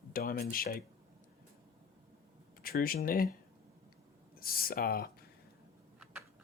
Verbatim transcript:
diamond shaped protrusion there. It's uh,